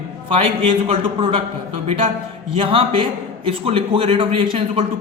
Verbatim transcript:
five A is equal to product है, तो बेटा यहाँ पे इसको लिखोगे rate of reaction is equal to